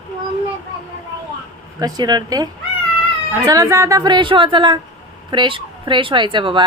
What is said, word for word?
कशी रडते. चला जा आता फ्रेश व्हा. चला फ्रेश फ्रेश व्हायचं बाबा.